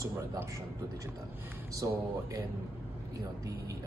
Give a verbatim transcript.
consumer adoption to digital. So, and you know, the